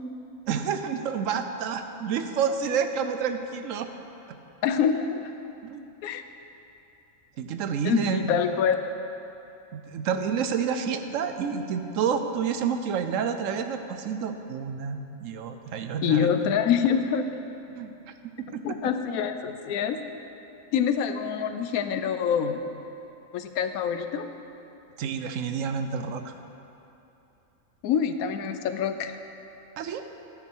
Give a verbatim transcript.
No, basta. Luis Fonsi, déjame tranquilo. Qué terrible. Tal cual. Terrible salir a fiesta y que todos tuviésemos que bailar otra vez despacito. Una y otra y otra. Y otra y otra. Así es, así es. ¿Tienes algún género musical favorito? Sí, definitivamente el rock. Uy, también me gusta el rock. ¿Ah, sí?